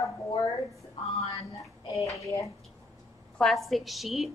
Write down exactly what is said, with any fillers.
boards on a plastic sheet